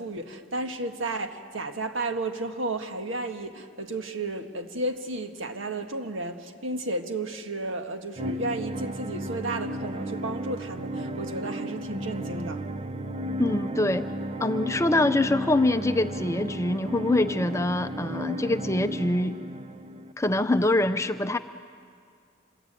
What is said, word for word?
富裕，但是在贾家败落之后，还愿意呃就是呃接济贾家的众人，并且就是呃就是愿意尽自己最大的可能去帮助他们，我觉得还是挺震惊的。嗯，对。嗯，说到就是后面这个结局，你会不会觉得呃这个结局可能很多人是不太